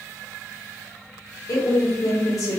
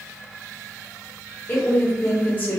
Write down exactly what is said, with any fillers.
It would have been considered